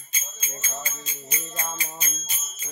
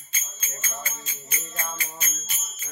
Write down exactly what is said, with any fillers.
(no speech)